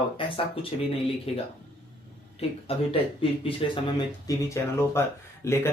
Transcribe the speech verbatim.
अब ऐसा कुछ भी नहीं लिखेगा। ठीक, अभी पिछले समय में टीवी चैनलों पर लेकर